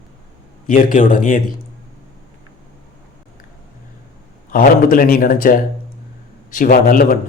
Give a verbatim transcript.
இயற்கையோட நியதி. ஆரம்பத்தில் நீ நினச்ச சிவா நல்லவன்,